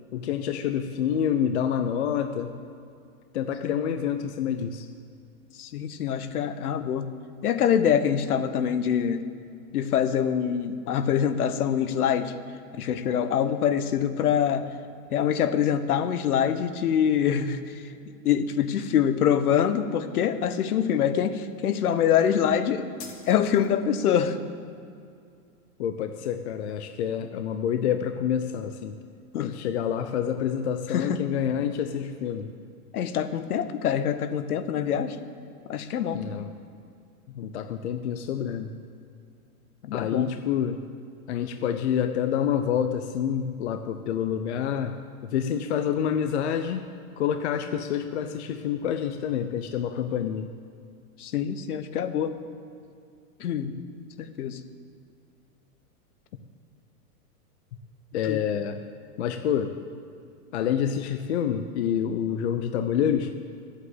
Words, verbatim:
o que a gente achou do filme, dar uma nota, tentar criar um evento em cima disso. Sim, sim, eu acho que é uma boa. E aquela ideia que a gente estava também de, de fazer um, uma apresentação em slide? A gente vai pegar algo parecido para realmente apresentar um slide de, tipo, de filme, provando por que assistir um filme. Aí quem, quem tiver o melhor slide é o filme da pessoa. Pô, pode ser, cara. Eu acho que é uma boa ideia para começar, assim. A gente chegar lá, faz a apresentação e quem ganhar a gente assiste o filme. A gente tá com tempo, cara. A gente vai estar com tempo na viagem. Acho que é bom. Não, não tá com tempinho sobrando. É Aí, bom. tipo, a gente pode até dar uma volta, assim, lá pelo lugar, ver se a gente faz alguma amizade, colocar as pessoas pra assistir filme com a gente também, pra gente ter uma companhia. Sim, sim, acho que é boa. Com certeza. É, mas, pô, além de assistir filme e o jogo de tabuleiros,